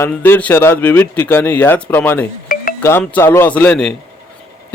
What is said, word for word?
नांदेड शहरात विविध ठिकाणी याचप्रमाणे काम चालू असल्याने